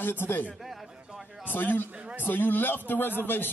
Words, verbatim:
here today. So you, so you left the reservation.